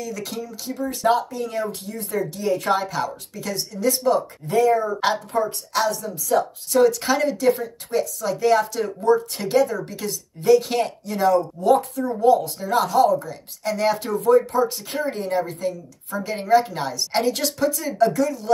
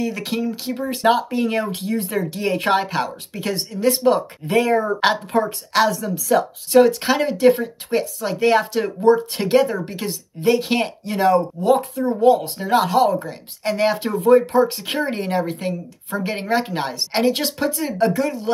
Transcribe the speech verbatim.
The Kingdom Keepers not being able to use their D H I powers, because in this book, they're at the parks as themselves. So it's kind of a different twist. Like, they have to work together because they can't, you know, walk through walls. They're not holograms. And they have to avoid park security and everything from getting recognized. And it just puts a, a good